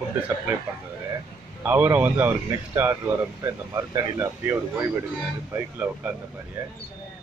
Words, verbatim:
Food supply பண்ணுறாரு. அவரும் வந்து அவருக்கு நெக்ஸ்ட் ஆர்டர் வரப்போ இந்த மரத்தடியில் அப்படியே ஒரு ஓய்வு எடுக்கிறாரு, பைக்கில் உட்காந்த மாதிரியே.